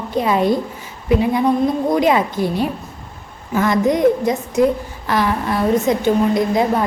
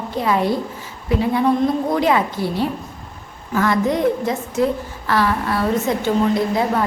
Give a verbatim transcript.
Okay ആയി. പിന്നെ ഞാൻ ഒന്നും കൂടി ആക്കീന്. അത് ജസ്റ്റ് ഒരു സെറ്റ് മുണ്ടിൻ്റെ